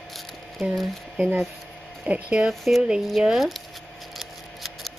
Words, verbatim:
Yeah, and I add here a few layers